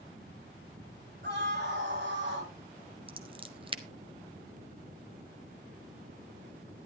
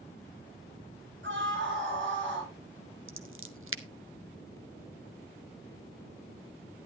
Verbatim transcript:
(no speech)